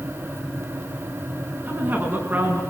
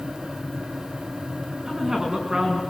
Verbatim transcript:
I'm going to have a look around